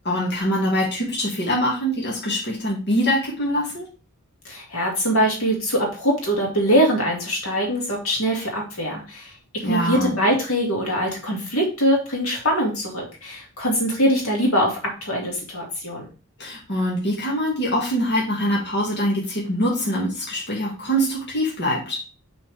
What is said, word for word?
Und kann man dabei typische Fehler machen, die das Gespräch dann wieder kippen lassen? Ja, zum Beispiel zu abrupt oder belehrend einzusteigen, sorgt schnell für Abwehr. Ignorierte Ja, Beiträge oder alte Konflikte bringen Spannung zurück. Konzentriere dich da lieber auf aktuelle Situationen. und wie kann man die Offenheit nach einer Pause dann gezielt nutzen, damit das Gespräch auch konstruktiv bleibt?